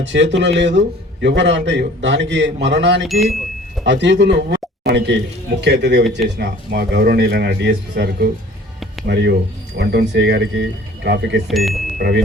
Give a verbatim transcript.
చేతులు లేదు. ఎవరు అంటే దానికి మరణానికి అతీతులు. మనకి ముఖ్య అతిథిగా వచ్చేసిన మా గౌరవనీయులైన డిఎస్పీ సార్కు మరియు వన్ టౌన్ సిఐ గారికి, ట్రాఫిక్ ఎస్ఐ ప్రవీణ్